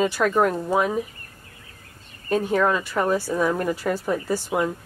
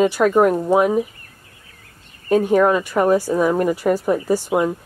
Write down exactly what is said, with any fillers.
I'm going to try growing one in here on a trellis, and then I'm going to transplant this one